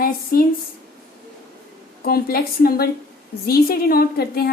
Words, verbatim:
since complex number जी से denote करते हैं